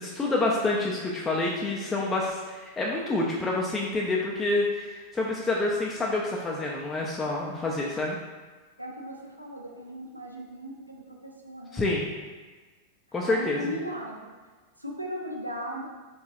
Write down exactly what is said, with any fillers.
estuda bastante isso que eu te falei, que são é muito útil para você entender, porque você é um pesquisador, você tem que saber o que está fazendo, não é só fazer, sabe? É o que você falou, depende muito mais de mim do que do professor. Sim, com certeza. Super obrigado.